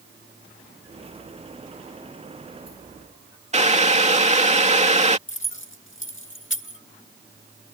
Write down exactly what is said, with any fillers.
(no speech)